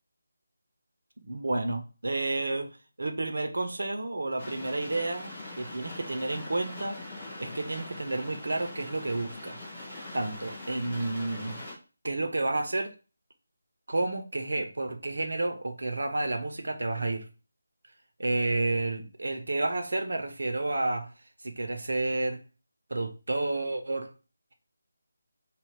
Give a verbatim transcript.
Bueno, eh, el primer consejo o la primera idea que tienes que tener en cuenta es que tienes que tener muy claro qué es lo que buscas, tanto en qué es lo que vas a hacer, como qué, gé- por qué género o qué rama de la música te vas a ir. El, el que vas a hacer me refiero a si quieres ser productor,